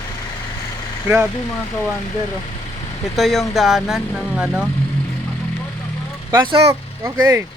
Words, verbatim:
Grabe mga ka-wonder, oh. Ito yung daanan ng ano. Pasok! Okay.